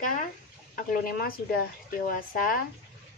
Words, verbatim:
Ketika aglonema sudah dewasa,